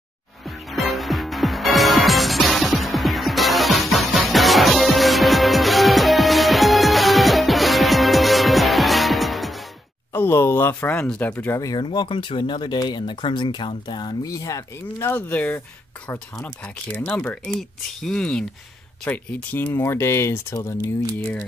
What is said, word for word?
Alola friends, Diaper Driver here, and welcome to another day in the Crimson Countdown. We have another Kartana pack here, number eighteen. That's right, eighteen more days till the new year.